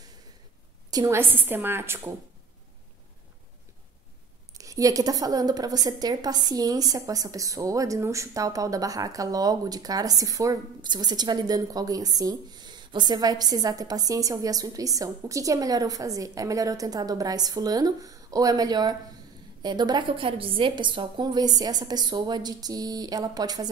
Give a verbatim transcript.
que não é sistemático. E aqui tá falando para você ter paciência com essa pessoa, de não chutar o pau da barraca logo de cara. Se for, se você estiver lidando com alguém assim, você vai precisar ter paciência e ouvir a sua intuição. O que, que é melhor eu fazer? É melhor eu tentar dobrar esse fulano? Ou é melhor... É, dobrar que eu quero dizer, pessoal, convencer essa pessoa de que ela pode fazer